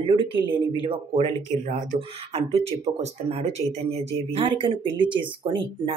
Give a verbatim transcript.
అల్లుడికి లేని విలువ కోడలికి రాదు అంటూ చెప్పుకొస్తున్నాడు చైతన్య జేవి. నిహారికను పెళ్లి చేసుకొని